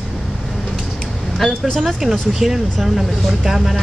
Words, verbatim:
A las personas que nos sugieren usar una mejor cámara,